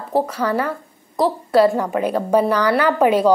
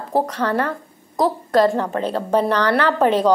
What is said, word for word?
आपको खाना कुक करना पड़ेगा, बनाना पड़ेगा।